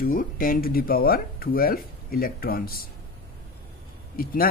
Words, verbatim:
to ten to the power twelve electrons. इतना